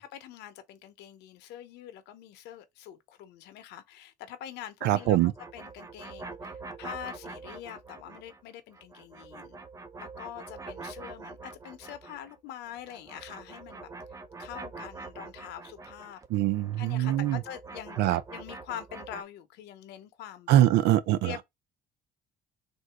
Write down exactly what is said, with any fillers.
ถ้าไปทำงานจะเป็นกางเกงยีนส์เสื้อยืดแล้วก็มีเสื้อสูทคลุมใช่ไหมคะแต่ถ้าไปงานพวครับผมกนี้เราก็จะเป็นกางเกงผ้าสีเรียบแต่ว่าไม่ได้ไม่ได้เป็นกางเกงยีนส์แล้วก็จะเป็นเสื้อเหมือนอาจจะเป็นเสื้อผ้าลูกไม้อะไรอย่างเงี้ยค่ะให้มันแบบเข้ากันรองเท้าสุภาพอืแค่เนี้ยค่ะแต่มก็จะยังครับยังมีความเป็นเราอยู่คือยังเน้นความแบอบาเรียบ